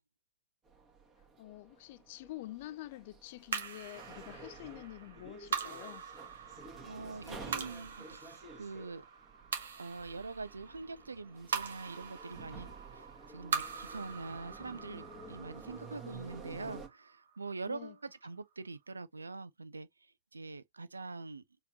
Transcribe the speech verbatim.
어 혹시 지구 온난화를 늦추기 위해 우리가 할 수 있는 일은 무엇일까요? 어 일단은 그 어 여러 가지 환경적인 문제나 이런 것들이 많이 그 기사나 사람들이 요즘에 많이 생각하고 있는데요. 뭐 여러 네. 가지 방법들이 있더라고요. 그런데 이제 가장